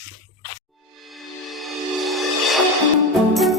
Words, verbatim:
(no speech)